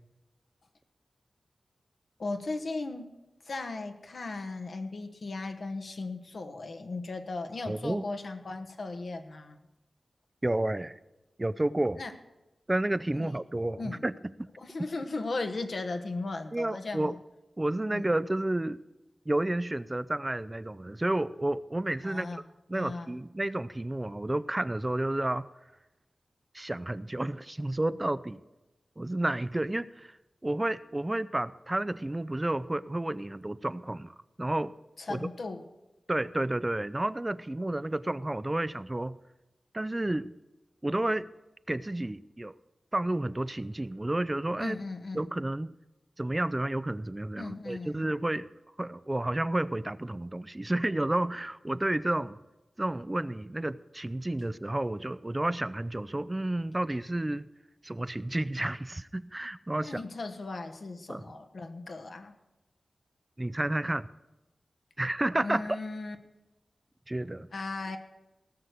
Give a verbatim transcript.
我最近在看 M B T I 跟星座，诶，你觉得你有做哦，过相关测验吗？有哎、有做过，那但那个题目好你，多哦。嗯，我也是觉得题目很因为多，而且我我，我是那个嗯就是有一点选择障碍的那种人，所以我我我每次那个啊那种题啊那种题目啊，我都看的时候就是要想很久，想说到底我是哪一个，因为我会我会把他那个题目不是有会会问你很多状况嘛，然后我就程度，对对对对，然后那个题目的那个状况我都会想说，但是我都会给自己有放入很多情境，我都会觉得说，哎，嗯嗯有可嗯能怎么样怎么样，有可能怎么样怎么样，嗯对，就是嗯，会会我好像会回答不同的东西，所以有时候我对于这种这种问你那个情境的时候，我就我都要想很久，说，嗯，到底是什么情境这样子，我要想，那你测出来是什嗯，么人格啊？你猜猜看，嗯觉得，